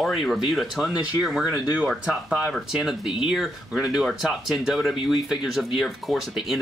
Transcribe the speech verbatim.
Already reviewed a ton this year, and we're going to do our top five or ten of the year. We're going to do our top ten W W E figures of the year, of course, at the end